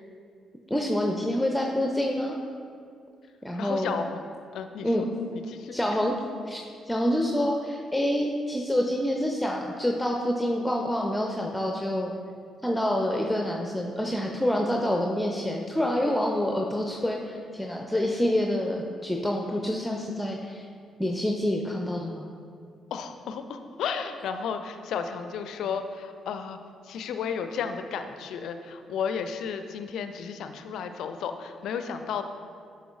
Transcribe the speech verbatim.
为什么你今天会在附近呢？然然后小后，红，呃，你说，嗯，你继续。小红，小红就说，诶，其实我今天是想就到附近逛逛，没有想到就看到了一个男生，而且还突然站在我的面前，突然又往我耳朵吹。天哪，这一系列的举动不就像是在连续剧里看到的吗？哦，然后小强就说，呃，其实我也有这样的感觉，我也是今天只是想出来走走，没有想到